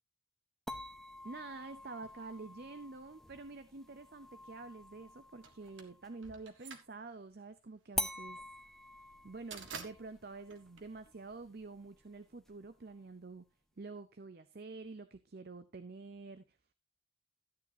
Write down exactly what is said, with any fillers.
Nada, estaba acá leyendo, pero mira qué interesante que hables de eso porque también lo había pensado, ¿sabes? Como que a veces, bueno, de pronto a veces demasiado vivo mucho en el futuro planeando lo que voy a hacer y lo que quiero tener